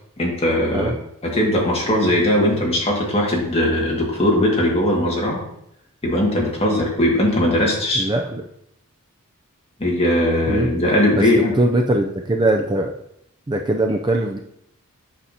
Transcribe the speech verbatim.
انت هتبدأ مشروع زي ده وانت مش حاطط واحد آه، دكتور بيطري جوه المزرعة؟ يبقى انت بتهزر، ويبقى انت ما درستش. لا. هي مم. ده قالب بس بيه. دكتور بيطري انت كده انت ده كده مكلف